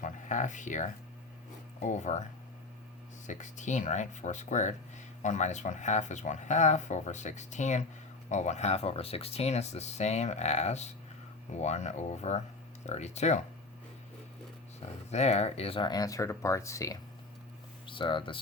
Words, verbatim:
one half here over sixteen, right? four squared. one minus one half is one half over sixteen. Well, one half over sixteen is the same as one over thirty-two. So there is our answer to part C. So the